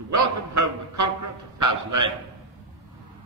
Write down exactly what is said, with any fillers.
Welcome home the conqueror to Fazland.